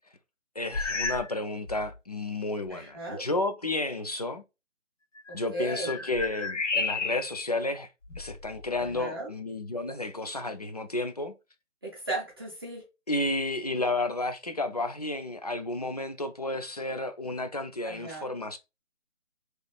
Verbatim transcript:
Es una pregunta muy buena. Ajá, Yo pienso yo okey. pienso que en las redes sociales se están creando Ajá. millones de cosas al mismo tiempo, Exacto, sí. y y la verdad es que capaz y en algún momento puede ser una cantidad de Ajá. información